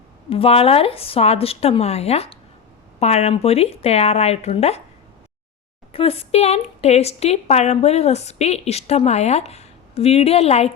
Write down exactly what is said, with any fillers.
വളരെ സ്വാദിഷ്ടമായ പഴംപൊരി തയ്യാറായിട്ടുണ്ട്. Crispy and tasty pazhampori recipe ഇഷ്ടമായാൽ വീഡിയോ ലൈക്ക്